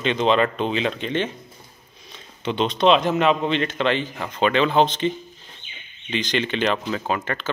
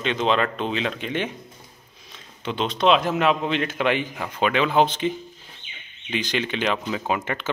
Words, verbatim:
दोबारा two wheeler के लिए। तो दोस्तों आज हमने आपको विजिट कराई अफोर्डेबल हाउस की। रीसेल के लिए आप हमें कांटेक्ट कर